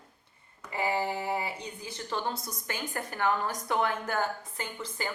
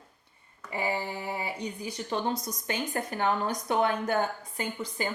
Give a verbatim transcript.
É, existe todo um suspense, afinal não estou ainda cem por cento